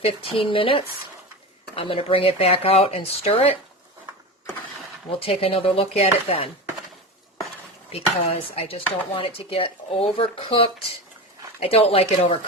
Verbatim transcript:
fifteen minutes. I'm going to bring it back out and stir it. We'll take another look at it then, because I just don't want it to get overcooked. I don't like it overcooked.